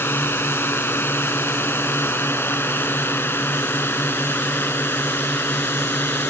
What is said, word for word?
(no speech)